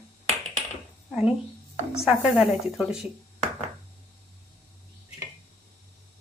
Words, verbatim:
आणि साखर घालायची थोडीशी.